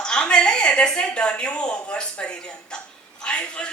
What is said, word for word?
ಆಮೇಲೆ they said ನೀವು verse ಬರೀರಿ ಅಂತ. I was